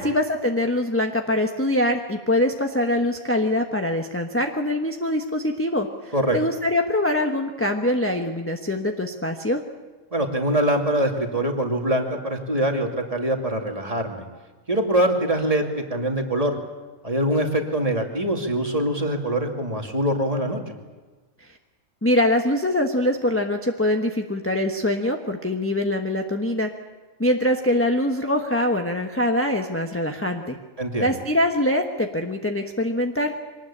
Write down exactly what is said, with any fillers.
Así vas a tener luz blanca para estudiar y puedes pasar a luz cálida para descansar con el mismo dispositivo. ¿Te Correcto. gustaría probar algún cambio en la iluminación de tu espacio? Bueno, tengo una lámpara de escritorio con luz blanca para estudiar y otra cálida para relajarme. Quiero probar tiras L E D que cambian de color. ¿Hay algún efecto negativo si uso luces de colores como azul o rojo en la noche? Mira, las luces azules por la noche pueden dificultar el sueño porque inhiben la melatonina, mientras que la luz roja o anaranjada es más relajante. Las Entiendo. tiras L E D te permiten experimentar.